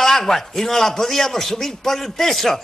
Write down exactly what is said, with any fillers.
al agua y no la podíamos subir por el peso.